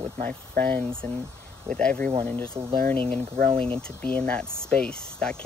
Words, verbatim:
with my friends and with everyone, and just learning and growing, and to be in that space, that